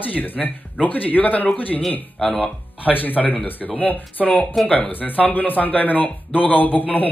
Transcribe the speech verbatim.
はちじですね。ろくじ、夕方のろくじに、あの、配信されるんですけども、その、今回もですね、さんぶんのさんかいめの動画を僕の方